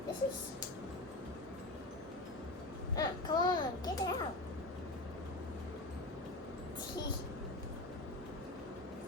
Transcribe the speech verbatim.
This is... Uh, come on, get out.